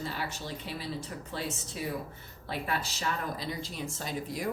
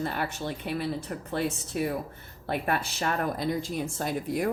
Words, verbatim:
that actually came in and took place too, like that shadow energy inside of you.